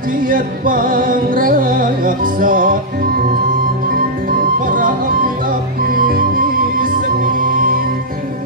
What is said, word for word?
Tiat pangraksa para api-api